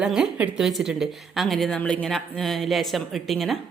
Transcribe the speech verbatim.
അങ്ങ് എടുത്ത് വെച്ചിട്ടുണ്ട്. അങ്ങനെ നമ്മളിങ്ങനെ ലേശം ഇട്ടിങ്ങനെ